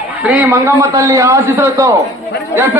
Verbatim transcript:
శ్రీ మంగమ్మ తల్లి ఆశీస్సులతో